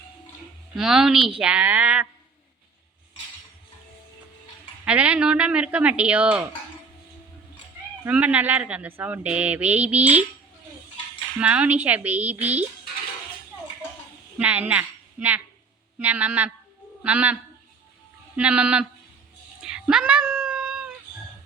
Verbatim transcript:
மௌனிஷா, அதெல்லாம் நோண்டாமல் இருக்க மாட்டியோ? ரொம்ப நல்லா இருக்கு அந்த சவுண்டு. Baby Mounisha baby. நான் என்ன என்ன என்ன மம்மம் மம்மம் என்ன மம்மம் மம்மம்